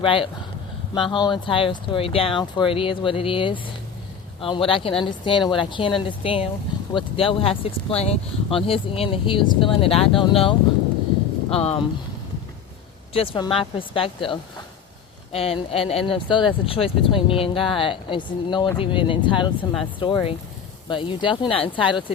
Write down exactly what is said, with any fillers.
write my whole entire story down, for it is what it is. Um, what I can understand and what I can't understand, what the devil has to explain on his end that he was feeling that I don't know, um, just from my perspective. And, and, and so that's a choice between me and God. It's, no one's even entitled to my story, but you're definitely not entitled to